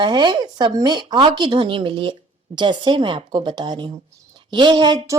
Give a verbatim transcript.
है, सब में आ की ध्वनि मिली है, जैसे मैं आपको बता रही हूँ। ये है जो